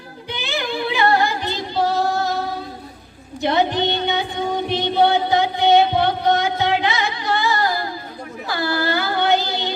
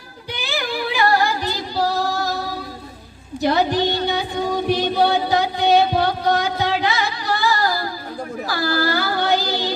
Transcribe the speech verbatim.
যদি না শুভিব তোতে ভকত ডাক